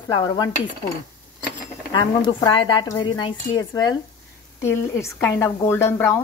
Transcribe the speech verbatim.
flour, one teaspoon. I'm going to fry that very nicely as well till it's kind of golden brown.